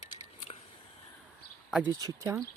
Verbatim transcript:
А відчуття